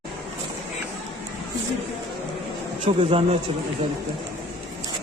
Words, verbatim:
Çok özenli açalım özellikle.